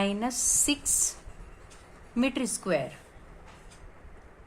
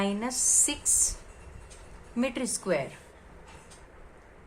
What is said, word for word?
minus six meter square.